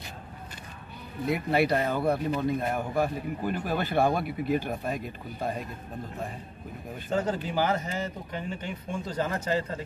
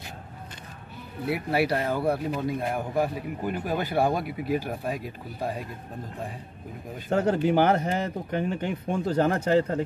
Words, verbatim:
Late night आया होगा, early morning आया होगा, लेकिन कोई ना कोई अवश्य रहा होगा क्योंकि गेट रहता है, गेट खुलता है, गेट बंद होता है, कोई ना कोई अवश्य। सर अगर बीमार है तो कहीं ना कहीं फ़ोन तो जाना चाहिए था।